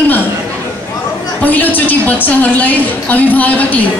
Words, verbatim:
पहिलो चोटी बच्चाहरूलाई अभिभावकले